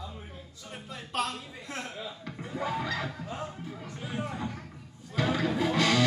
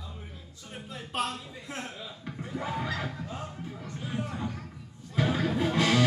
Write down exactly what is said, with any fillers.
So they play bang.